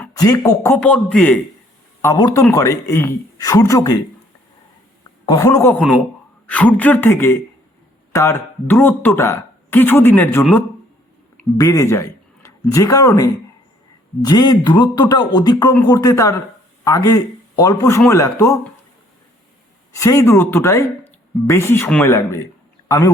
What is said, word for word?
যে কক্ষপথ দিয়ে আবর্তন করে এই সূর্যকে, কখনো কখনো সূর্যের থেকে তার দূরত্বটা কিছু দিনের জন্য বেড়ে যায়, যে কারণে যে দূরত্বটা অতিক্রম করতে তার আগে অল্প সময় লাগতো সেই দূরত্বটাই বেশি সময় লাগবে।